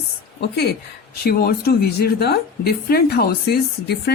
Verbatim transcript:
Okay, she wants to visit the different houses, different